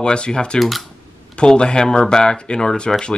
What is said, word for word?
Wes, you have to pull the hammer back in order to actually